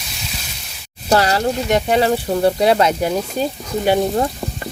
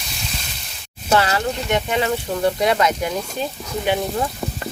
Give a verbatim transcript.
তো আলুটি দেখেন আমি সুন্দর করে ভাজা নিচ্ছি, তুলে নিব।